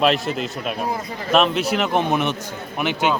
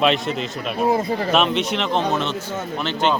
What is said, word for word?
বাইশশো তেইশশো টাকা। দাম বেশি না কম মনে হচ্ছে? অনেকটাই